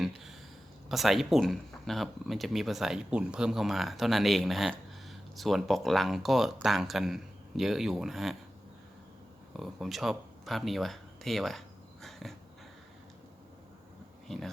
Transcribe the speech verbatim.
ภาษาญี่ปุ่นนะครับมันจะมีภาษาญี่ปุ่นเพิ่มเข้ามาเท่านั้นเองนะฮะส่วนปกลังก็ต่างกันเยอะอยู่นะฮะผมชอบภาพนี้ว่ะเท่ว่ะนี่นะ